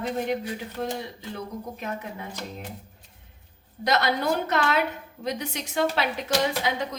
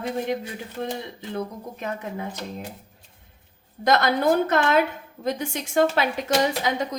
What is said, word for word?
अभी मेरे ब्यूटीफुल लोगों को क्या करना चाहिए? The unknown card with the six of pentacles and the